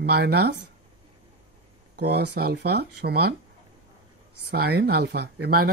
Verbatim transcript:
Minus cos alpha সমান sine alpha. এই minus